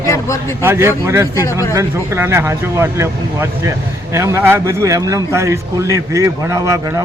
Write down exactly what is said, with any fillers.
આજ એક વર્ષથી ત્રણ ત્રણ છોકરાને હાંચવા એટલે વાત છે એમ આ બધું એમને થાય સ્કૂલની ફી ભણાવવા ગણાવવા